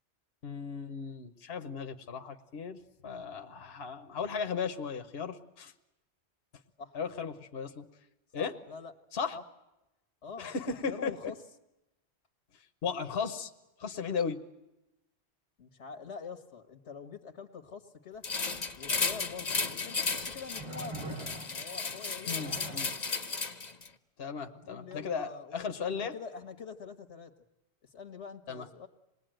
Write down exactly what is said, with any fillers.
مم، مش عارف دماغي بصراحة كتير، فهقول حاجة غبية شوية. خيار. صح. أيوة، الخيار ما فيهوش مية أصلا. صح. إيه؟ لا لا صح؟ صح. اه الخيار والخس. وقع الخس. خس بعيد قوي. مش ع... لا يا اسطى، انت لو جيت اكلت الخس كده والخيار برضه، بس انت تحس كده ان هو هو هو يعيش. تمام تمام. ده كده آخر سؤال ليه؟ كده احنا كده ثلاثة ثلاثة. اسألني بقى انت تمام. سؤال.